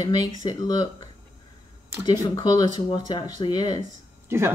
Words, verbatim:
It makes it look a different colour to what it actually is.